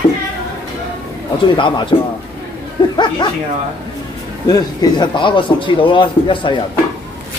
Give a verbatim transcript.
我中意打麻雀啊！幾錢啊？其實打過十次到啦，一世人。